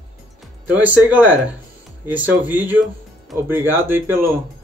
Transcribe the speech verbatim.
Então é isso aí, galera. Esse é o vídeo. Obrigado aí pelo